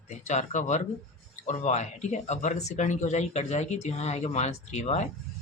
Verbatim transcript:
चार का वर्ग और वाई है, ठीक है। अब वर्ग से करनी क्या हो जाएगी, कट जाएगी, तो यहाँ आएगा माइनस थ्री वाई